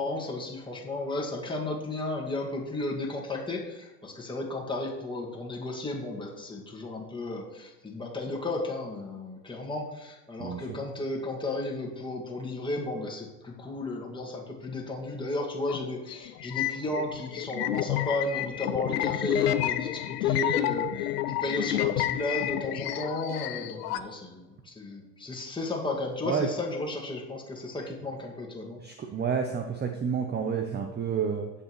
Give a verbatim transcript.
Ça aussi, franchement, ouais, ça crée un autre lien, un lien un peu plus euh, décontracté. Parce que c'est vrai que quand tu arrives pour, pour négocier, bon, ben, c'est toujours un peu euh, une bataille de coq, hein, euh, clairement. Alors que quand, euh, quand tu arrives pour, pour livrer, bon, ben, c'est plus cool, l'ambiance est un peu plus détendue. D'ailleurs, tu vois, j'ai des, j'ai des clients qui, qui sont vraiment sympas, ils m'invitent à boire le café, on va discuter, euh, ils payent aussi leur petit glace de temps en temps. Euh, donc, ouais, c'est- c'est c'est- c'est sympa quand même. Tu vois, c'est Ouais, ça que je recherchais. Je pense que c'est ça qui te manque un peu, toi, non? je co- ouais, c'est un peu ça qui me manque en vrai. C'est un peu. euh,